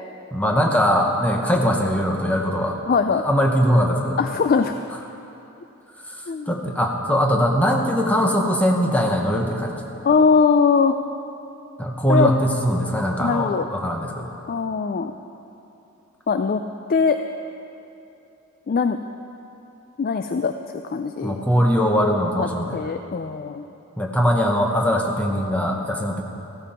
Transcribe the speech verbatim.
まあなんかね、書いてましたよ、いろいろとやることは。はいはい。あんまりピンとこなかったですけど。あ、そうなんだ。だって、あ、そう、あとな南極観測船みたいなの乗れるって書いてました。ああ。氷割って進むんですかね、なんかあの、わからんですけど。ああ。まあ乗って、何、何するんだっていう感じ。もう氷を割るのを楽しんで。うん、たまにあの、アザラシとペンギンが、野生の